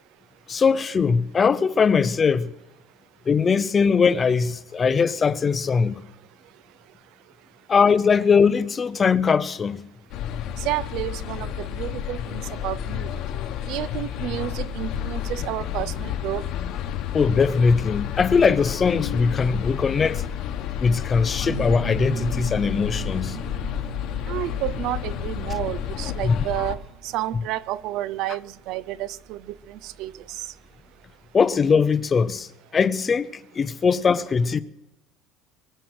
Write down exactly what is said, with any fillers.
So true. I often find myself reminiscing when I, s- I hear certain song. Uh, it's like a little time capsule. Exactly, it's one of the beautiful things about music. Do you think music influences our personal growth? Oh, definitely. I feel like the songs we can we connect with can shape our identities and emotions. I could not agree more. It's like the soundtrack of our lives guided us through different stages. What's a lovely thought? I think it fosters creativity